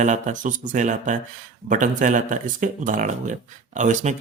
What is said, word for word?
सहलाता है, शुष्क सहलाता है, बटन सहलाता है, इसके उदाहरण हुए। अब इसमें